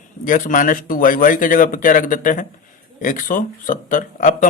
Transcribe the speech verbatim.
X minus two Y Y की जगह पे क्या रख देते हैं एक सौ सत्तर। आपका